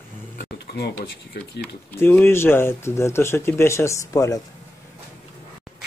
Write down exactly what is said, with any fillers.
Тут кнопочки какие тут. Ты есть. Уезжай оттуда, а то что тебя сейчас спалят.